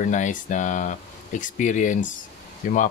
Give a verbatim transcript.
nice na experience yung mga